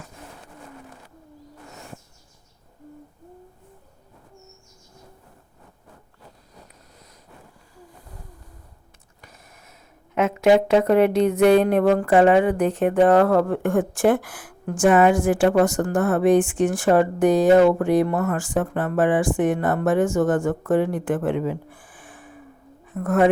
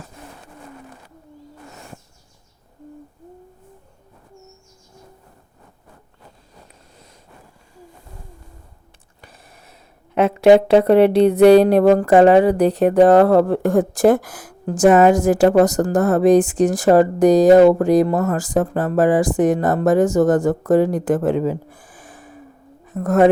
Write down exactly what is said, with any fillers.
একটা একটা করে ডিজাইন এবং কালার দেখে দেওয়া হবে হচ্ছে। যার যেটা পছন্দ হবে স্ক্রিনশট দিয়ে উপরে হোয়াটসঅ্যাপ নাম্বার আর সেই নাম্বারে যোগাযোগ করে নিতে পারবেন। ঘরে